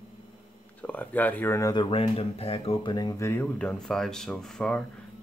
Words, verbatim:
So I've got here another random pack opening video. We've done five so far.